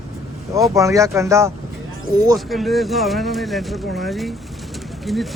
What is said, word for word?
ਉਹ ਬਣ ਗਿਆ ਕੰਡਾ। ਉਸ ਕੰਡੇ ਦੇ ਹਿਸਾਬ ਨਾਲ ਇਹਨਾਂ ਨੇ ਲੈਂਟਰ ਪਾਉਣਾ ਜੀ। ਕਿੰਨੀ